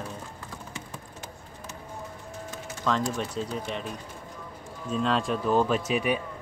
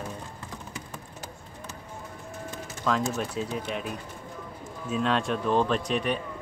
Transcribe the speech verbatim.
पंज बच्चे जे डैडी जिन्ना च दो बच्चे ते